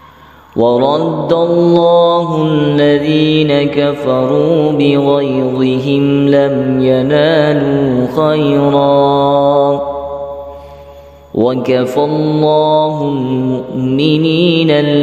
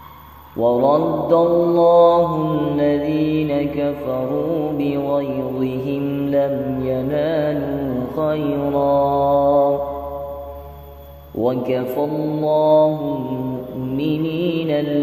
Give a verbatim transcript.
ورد الله الذين كفروا بغيظهم لم ينالوا خيرا وكفى الله المؤمنين